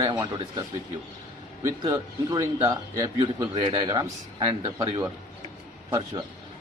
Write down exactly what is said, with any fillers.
I want to discuss with you, with uh, including the uh, beautiful ray diagrams and uh, for your for sure.